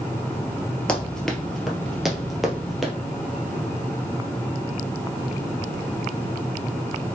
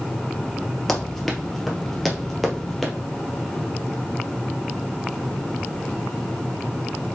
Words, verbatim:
(no speech)